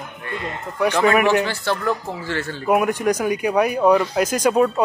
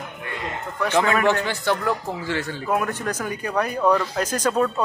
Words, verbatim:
ठीक है, तो फर्स्ट कमेंट बॉक्स में सब लोग कांग्रेचुलेशन लिखे कांग्रेचुलेशन लिखे भाई, और ऐसे सपोर्ट